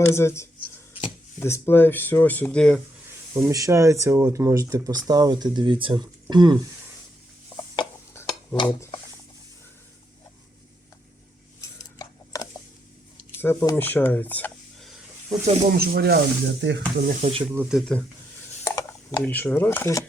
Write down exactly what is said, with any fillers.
Дисплей, все сюди поміщається, от можете поставити, дивіться. От. Це поміщається. Ну, це бомж варіант для тих, хто не хоче платити більше грошей.